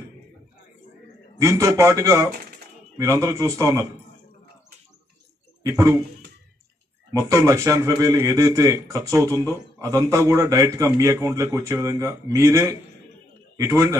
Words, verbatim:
దీంతో పాటుగా మీరందరూ చూస్తూ ఉన్నారు, ఇప్పుడు మొత్తం లక్ష ఎనభై వేలు ఏదైతే ఖర్చు అవుతుందో అదంతా కూడా డైరెక్ట్గా మీ అకౌంట్లోకి వచ్చే విధంగా మీరే ఎటువంటి